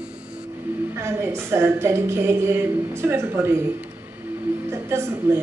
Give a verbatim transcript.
And it's uh, dedicated to everybody that doesn't live